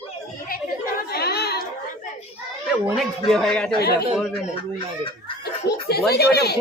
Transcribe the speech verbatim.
অনেক ঘুরে হয়ে গেছে ওইটা করবে না